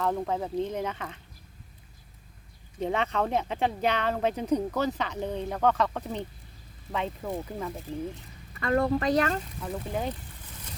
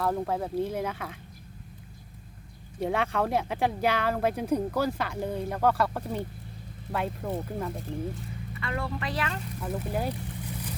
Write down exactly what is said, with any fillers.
ยาวลงไปแบบนี้เลยนะคะเดี๋ยวรากเขาเนี่ยก็จะยาวลงไปจนถึงก้นสระเลยแล้วก็เขาก็จะมีใบโผล่ขึ้นมาแบบนี้เอาลงไปยังเอาลงไปเลย